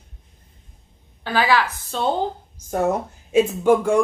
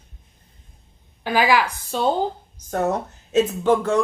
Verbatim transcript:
And I got Seoul. So it's Bogo.